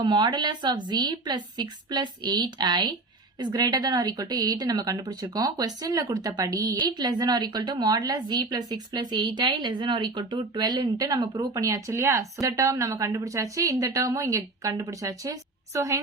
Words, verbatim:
Modulus of z plus six plus eight i is greater than or equal to eight நம்ம கண்டுபிடிச்சிருக்கோம். questionல கொடுத்தபடி eight less than or equal to modulus z plus six plus eight i less than or equal to twelve ன்ட்டு நம்ம prove பண்ணியாச்சு இல்லையா? இந்த term நம்ம கண்டுபிடிச்சாச்சு, இந்த டேர்மும் இங்க கண்டுபிடிச்சாச்சு. So hence